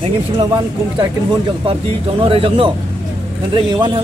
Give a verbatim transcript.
Ngim Sulawan kum takin hun jong parti jong no re jong no. Ngre ngiwan